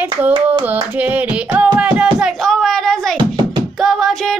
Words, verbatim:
Go watch it, oh, where does it, oh, where does it? Go watch it.